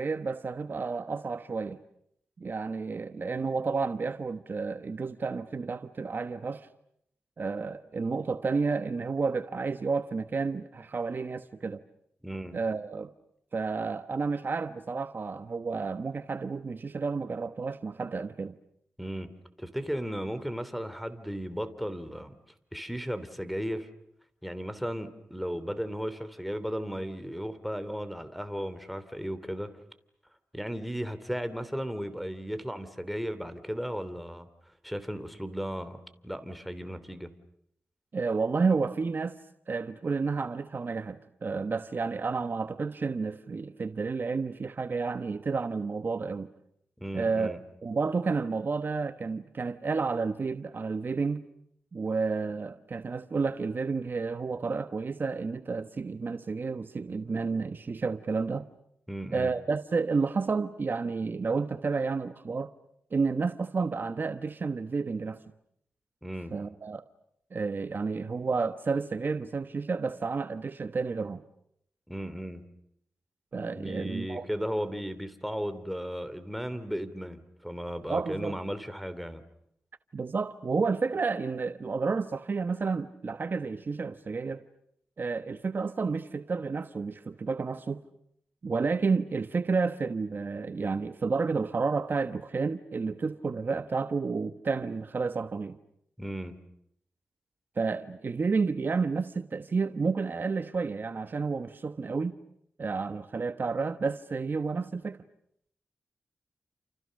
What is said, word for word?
بس هتبقى اصعب شويه، يعني لان هو طبعا بياخد آه، الجزء بتاع النيكوتين بتاعته بتبقى عاليه فشخ. آه، النقطه التانيه ان هو بيبقى عايز يقعد في مكان حواليه ناس وكده. امم آه، فانا مش عارف بصراحه، هو ممكن حد يموت من الشيشه ده، انا ما جربتهاش مع حد قبل كده. امم تفتكر ان ممكن مثلا حد يبطل الشيشة بالسجاير؟ يعني مثلا لو بدأ ان هو يشرب سجاير بدل ما يروح بقى يقعد على القهوة ومش عارفة ايه وكده، يعني دي هتساعد مثلا ويبقى يطلع من السجاير بعد كده، ولا شايف ان الاسلوب ده لا مش هيجيب نتيجة؟ آه، والله هو في ناس آه، بتقول انها عملتها ونجحت، آه، بس يعني انا ما اعتقدش ان في في الدليل العلمي في حاجه يعني تدعم الموضوع ده قوي. امم آه، وبرضه كان الموضوع ده كان كانت قال على الفيب على الفيبنج، وكانت الناس بتقول لك الفيبنج هي- هو طريقه كويسه ان انت تسيب ادمان السجاير وتسيب ادمان الشيشه والكلام ده. امم آه، بس اللي حصل يعني لو انت متابع يعني الاخبار، ان الناس اصلا بقى عندها ادكشن للفيبنج نفسه. ف امم آه، يعني هو ساب السجاير وساب الشيشه، بس عمل ادكشن تاني غيرهم. امم بي فالموضوع كده هو بي بيستعوض آه، ادمان بادمان، فما اه بقى كأنه ما بالظبط. عملش حاجة يعني. بالظبط، وهو الفكره ان الاضرار الصحيه مثلا لحاجه زي الشيشه او السجاير، آه، الفكره اصلا مش في التبغ نفسه، مش في التباكو نفسه، ولكن الفكره في ال- يعني في درجه الحراره بتاع الدخان اللي بتدخل الرئه بتاعته وبتعمل خلايا سرطانيه. امم فالفيبنج بيعمل نفس التاثير، ممكن اقل شويه يعني عشان هو مش سخن قوي آه، على الخلايا بتاع الرئه، بس هو نفس الفكره.